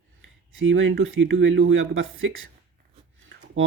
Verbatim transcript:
C one into C to value हुई आपके पास six